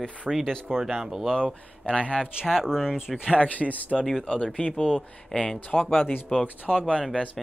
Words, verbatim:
Free Discord down below, and I have chat rooms where you can actually study with other people and talk about these books, talk about investment.